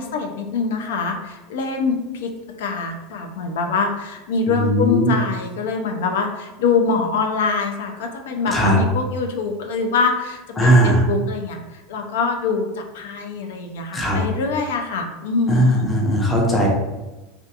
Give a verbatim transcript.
พิเศษนิดนึงนะคะเล่นพิกอากาศค่ะเหมือนแบบว่ามีอืเรื่องกลุ้มใจมก็เลยเหมือนแบบว่าดูหมอออนไลน์ค่ะก็จะเป็นแบบมีพวกครับยูทูบหรือว่าจะเป็อานเฟซบุ๊กอะไรเงี้ยเราก็ดูจับไพ่อะไรอย่างเงี้ยค่ะไปครับเรื่อยอะค่ะอือฮึอาๆๆเข้าใจ